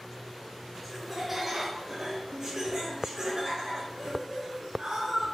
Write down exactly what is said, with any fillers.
(no speech)